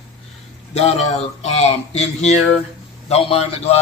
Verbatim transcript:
that are um, in here. Don't mind the glass.